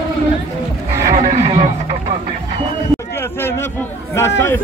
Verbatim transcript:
Son excellence, Papa.